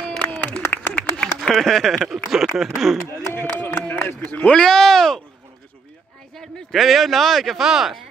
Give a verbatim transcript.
Julio! Què dius, noi? Què fas?